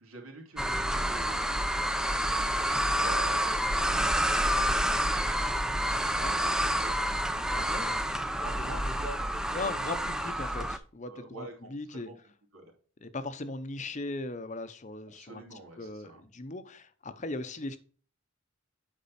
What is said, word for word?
J'avais lu que Non, grand public en fait. Ouais, peut-être grand Ouais, grand public très et grand public, ouais. et pas forcément niché, heu, voilà sur, heu, sur un Absolument, type, ouais, c'est heu, ça. d'humour. Après il y a aussi les